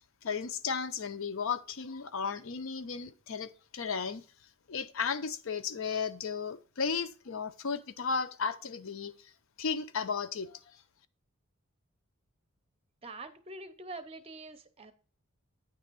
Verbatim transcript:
For instance, when we walking on uneven ter- terrain, it anticipates where to place your foot without actively think about it. That predictive ability is